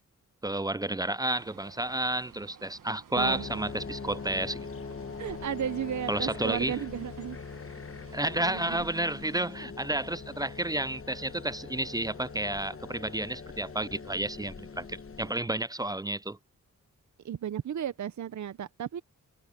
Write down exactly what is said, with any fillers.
kewarganegaraan, kebangsaan, terus tes akhlak, oh. sama tes psikotes gitu. Ada juga ya. Kalau satu lagi ada, uh, bener itu ada. Terus terakhir yang tesnya itu tes ini sih, apa kayak kepribadiannya seperti apa gitu aja sih yang terakhir. Yang paling banyak soalnya itu. Ih, banyak juga ya tesnya ternyata. Tapi